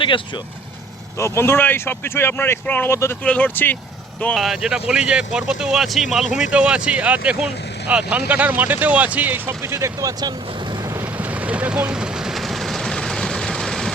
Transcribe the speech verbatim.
থেকে এসছো। তো বন্ধুরা এই সব কিছুই আপনার এক্সপ্লোর অনবদ্যতে তুলে ধরছি। তো যেটা বলি যে পর্বতেও আছি, মালভূমিতেও আছি, আর দেখুন ধান কাটার মাঠেতেও আছি। এই সব কিছু দেখতে পাচ্ছেন, এই দেখুন